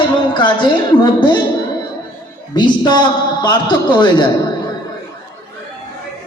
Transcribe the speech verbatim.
এবং কাজের মধ্যে বিস্তর পার্থক্য হয়ে যায়।